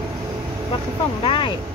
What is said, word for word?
วัดซื้อส่งได้